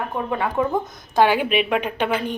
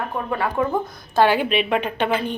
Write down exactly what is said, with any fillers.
করবো না করবো তার আগে ব্রেড বাটারটা বানিয়ে